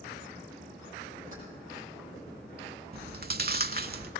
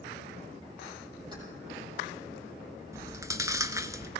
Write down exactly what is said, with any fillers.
(no speech)